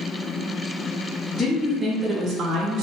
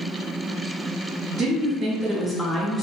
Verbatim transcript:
Didn't you think that it was I who